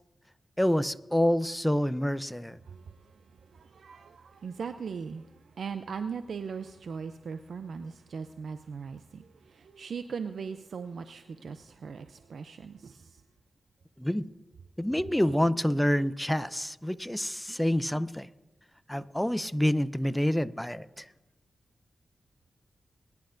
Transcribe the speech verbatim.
It was all so immersive. Exactly. And Anya Taylor's Joy's performance is just mesmerizing. She conveys so much with just her expressions. Really? It made me want to learn chess, which is saying something. I've always been intimidated by it.